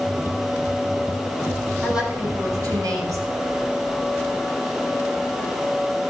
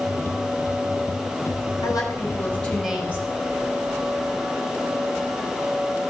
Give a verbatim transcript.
I like looking forward to two names.